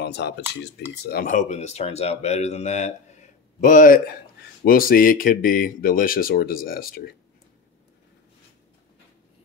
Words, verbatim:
on top of cheese pizza. I'm hoping this turns out better than that, but we'll see. It could be delicious or disaster.